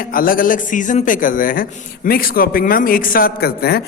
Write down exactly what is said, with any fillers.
अलग अलग सीजन पे कर रहे हैं, मिक्स क्रॉपिंग में हम एक साथ करते हैं।